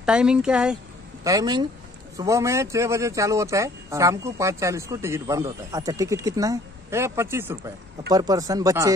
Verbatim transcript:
Timing क्या है? Timing सुबह में छह बजे चालू होता है, शाम को पाँच चालीस को टिकट बंद होता है। अच्छा, टिकट कितना है? पच्चीस रूपए पर पर्सन। बच्चे